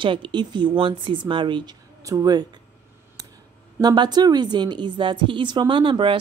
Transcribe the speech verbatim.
check if he wants his marriage to work. Number two reason is that he is from Anambra